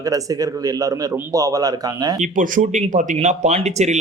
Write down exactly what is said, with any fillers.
ரசிகர்கள் எல்லாருமே ரொம்ப ஆவலா இருக்காங்க. இப்போ ஷூட்டிங் பாத்தீங்கன்னா பாண்டிச்சேரியில